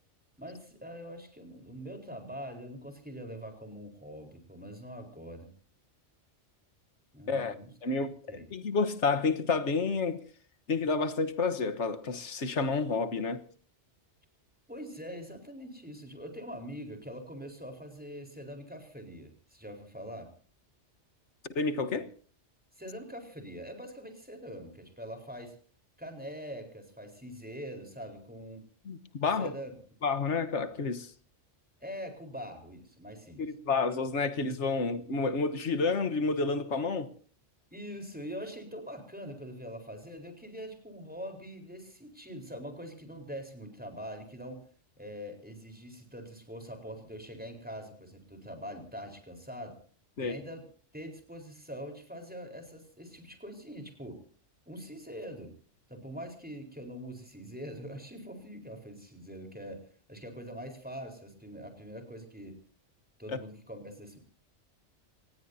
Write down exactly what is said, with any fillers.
Mas ah, eu acho que eu não- o meu trabalho eu não conseguiria levar como um hobby, pô, mas não agora. Não, É, não é meio, é, sei. tem que gostar, tem que estar bem, tem que dar bastante prazer para se chamar um hobby, né? Pois é, exatamente isso. Tipo, eu tenho uma amiga que ela começou a fazer cerâmica fria. Você já ouviu falar? Cerâmica é o quê? Cerâmica fria é basicamente cerâmica. Tipo, ela faz canecas, faz cinzeiro, sabe? Com, com Barro? cerâmica. Barro, né? Aqueles, É, com barro, isso, mais simples. aqueles vasos, né? Que eles vão mo- mo- girando e modelando com a mão. Isso, e eu achei tão bacana quando eu vi ela fazendo. Eu queria, tipo, um hobby nesse sentido, sabe? Uma coisa que não desse muito trabalho, que não é, exigisse tanto esforço a ponto de eu chegar em casa, por exemplo, do trabalho, tarde, cansado, e Sei. ainda ter disposição de fazer essas, esse tipo de coisinha, tipo, um cinzeiro. Então, por mais que, que eu não use cinzeiro, eu achei fofinho que ela fez esse cinzeiro, que é, acho que é a coisa mais fácil, as prime- a primeira coisa que todo mundo que começa esse.